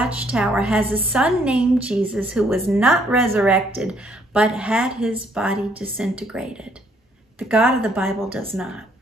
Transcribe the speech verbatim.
Watchtower has a son named Jesus who was not resurrected, but had his body disintegrated. The God of the Bible does not.